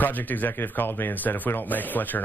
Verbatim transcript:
project executive called me and said, if we don't make Fletcher